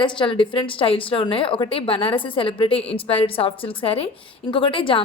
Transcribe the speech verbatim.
చాలా డిఫరెంట్ స్టైల్స్లో ఉన్నాయి. ఒకటి Banarasi celebrity inspired soft silk sari, ఇంకొకటి